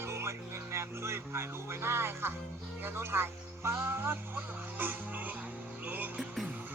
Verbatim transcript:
รูปไว้แนนช่วยถ่ายรูปไว้ได้ค่ะเดี๋ยวหนูถ่ายป๊าด